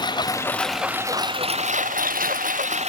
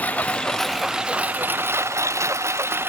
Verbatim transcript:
(no speech)